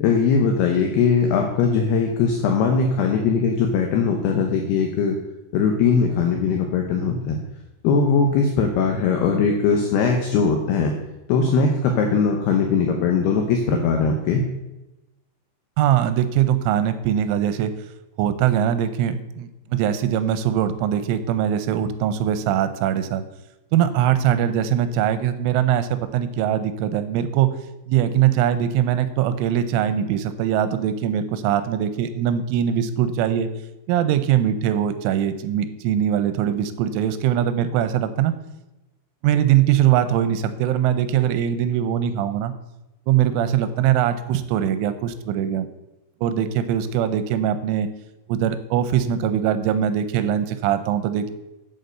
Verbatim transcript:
अ, ये बताइए कि आपका जो है एक सामान्य खाने-पीने का एक जो पैटर्न होता है ना देखिए एक रूटीन में खाने-पीने का पैटर्न होता है। तो वो किस प्रकार है? और एक स्नैक्स जो होते हैं, तो स्नैक्स का पैटर्न और खाने-पीने का पैटर्न दोनों किस प्रकार हैं आपके? हाँ, देखिए तो खाने-पीने का जैसे होता क्या है ना देखिए, जैसे जब मैं सुबह उठता हूँ देखिए एक तो मैं जैसे उठता हूँ सुबह सात साढ़े सात तो ना आठ साढ़े आठ जैसे मैं चाय के साथ मेरा ना ऐसा पता नहीं क्या दिक्कत है। मेरे को ये है कि ना चाय देखिए मैंने एक तो अकेले चाय नहीं पी सकता, या तो देखिए मेरे को साथ में देखिए नमकीन बिस्कुट चाहिए, या देखिए मीठे वो चाहिए ची मी चीनी वाले थोड़े बिस्कुट चाहिए। उसके बिना तो मेरे को ऐसा लगता है ना मेरे दिन की शुरुआत हो ही नहीं सकती। अगर मैं देखिए अगर एक दिन भी वो नहीं खाऊँगा ना, तो मेरे को ऐसा लगता है ना यार आज कुछ तो रह गया, कुछ तो रह गया। और देखिए फिर उसके बाद देखिए मैं अपने उधर ऑफ़िस में कभी-कभार जब मैं देखिए लंच खाता हूँ तो देखिए